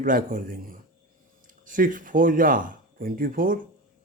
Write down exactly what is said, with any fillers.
Apply कर देंगे। Six four जा ट्वेंटी फोर,